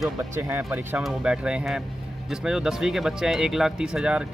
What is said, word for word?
जो बच्चे हैं परीक्षा में वो बैठ रहे हैं, जिसमें जो दसवीं के बच्चे हैं एक लाख तीस हज़ार